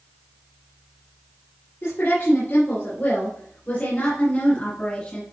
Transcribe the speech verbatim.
This production of dimples at will was a not unknown operation